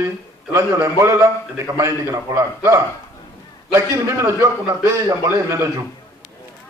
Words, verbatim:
Elanyo la mbolela ndio kama hili kinakolanga. Lakini mimi najua kuna bei ya mbolea imeenda juu.